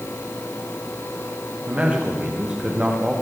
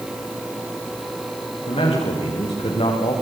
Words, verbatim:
The magical beings could not alter